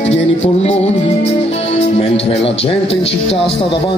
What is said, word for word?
Pieni polmoni, mentre la gente in città sta davanti